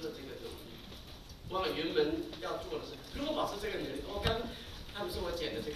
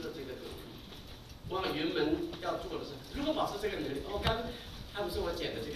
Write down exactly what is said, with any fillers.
的这个格局。我原本要做的是如何保持这个能力。我刚他们说我剪的这个。